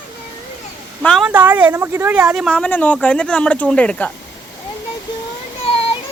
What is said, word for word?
മാമൻ താഴെ, നമുക്ക് ഇതുവഴി ആദ്യം മാമനെ നോക്കാം, എന്നിട്ട് നമ്മുടെ ചൂണ്ട എടുക്കാം.